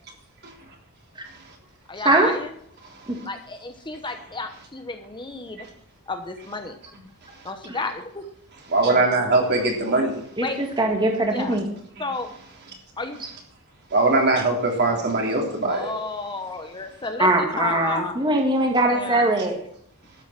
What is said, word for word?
Are y'all huh? Like, and she's like, yeah, she's in need of this money. Oh, she got it. Why would I not help her get the money? You Wait, just gotta give her the yeah. money. So, are you? Why would I not help her find somebody else to buy it? Oh, you're a solicitor. Uh-uh. You ain't even gotta yeah. sell it.